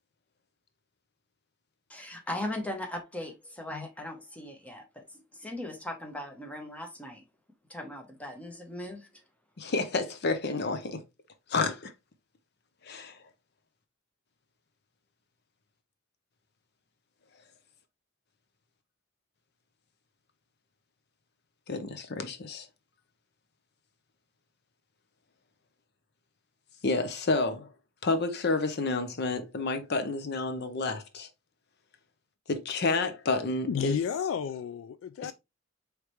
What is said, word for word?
I haven't done an update, so I, I don't see it yet. But Cindy was talking about it in the room last night. Talking about the buttons have moved. Yeah, it's very annoying. Goodness gracious. Yeah, so public service announcement. The mic button is now on the left. The chat button is... Yo! That